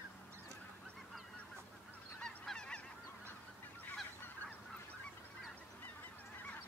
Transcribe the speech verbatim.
(no speech)